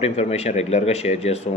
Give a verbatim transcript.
information రెగ్యులర్గా share చేస్తూ